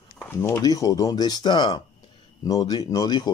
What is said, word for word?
No dijo dónde está. No, di, no dijo